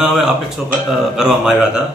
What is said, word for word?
હવે અપેક્ષો કરવામાં આવ્યા હતા